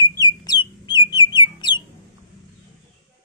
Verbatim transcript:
(no speech)